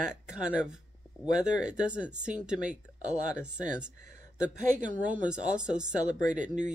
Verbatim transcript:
that kind of weather. It doesn't seem to make a lot of sense. The pagan Romans also celebrated New